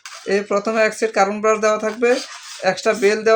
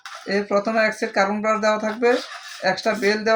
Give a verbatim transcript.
এই প্রথমে এক সেট কার্বন ব্রাশ দেওয়া থাকবে, এক্সট্রা বেল দেওয়া